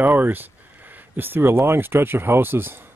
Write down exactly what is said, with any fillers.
hours is through a long stretch of houses